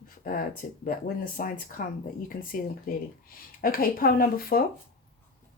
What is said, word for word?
uh, to when the signs come, that you can see them clearly. Okay, pile number four.